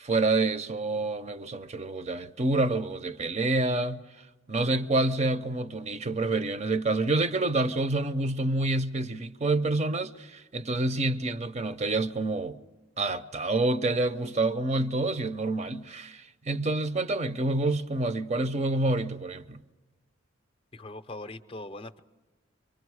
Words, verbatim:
Fuera de eso, me gustan mucho los juegos de aventura, los juegos de pelea. No sé cuál sea como tu nicho preferido en ese caso. Yo sé que los Dark Souls son un gusto muy específico de personas, entonces sí entiendo que no te hayas como adaptado o te haya gustado como del todo, si es normal. Entonces cuéntame, ¿qué juegos como así? ¿Cuál es tu juego favorito, por ejemplo? Mi juego favorito, buena